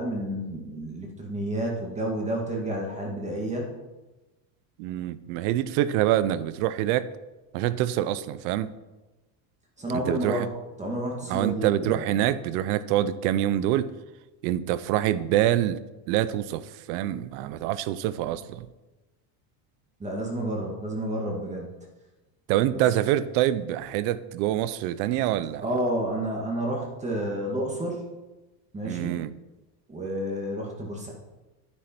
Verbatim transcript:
من الإلكترونيات والجو ده وترجع للحياة البدائية. امم ما هي دي الفكره بقى، انك بتروح هناك عشان تفصل اصلا، فاهم؟ بس أنا انت عمري ما بتروح، رحت عمري ما رحت او انت السعودية. بتروح هناك بتروح هناك تقعد الكام يوم دول، انت في راحه بال لا توصف، فاهم؟ ما ما تعرفش توصفها اصلا. لا لازم أجرب، لازم أجرب بجد. طب انت بس سافرت طيب حتت جوه مصر تانية ولا؟ اه انا انا رحت آه، الاقصر. ماشي. امم ورحت بورسعيد.